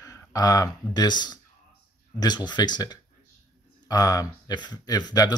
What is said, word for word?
um, this this will fix it. Um, if if that doesn't